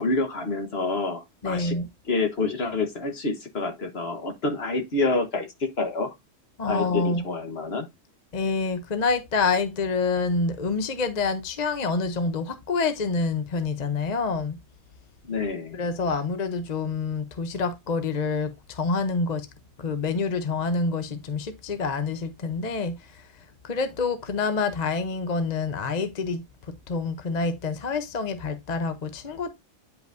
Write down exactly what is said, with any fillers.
올려가면서 네. 맛있게 도시락을 쌀 수 있을 것 같아서 어떤 아이디어가 있을까요? 아이들이 어, 좋아할 만한? 예, 그 나이 때 아이들은 음식에 대한 취향이 어느 정도 확고해지는 편이잖아요. 네. 그래서 아무래도 좀 도시락 거리를 정하는 것, 그 메뉴를 정하는 것이 좀 쉽지가 않으실 텐데, 그래도 그나마 다행인 거는 아이들이 보통 그 나이 땐 사회성이 발달하고 친구